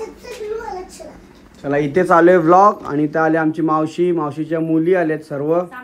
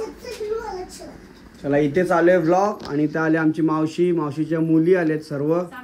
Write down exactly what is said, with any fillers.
चला इथे चालू आहे व्लॉग आणि इथे आले आमची मावशी मावशीच्या मुली आल्यात सर्व.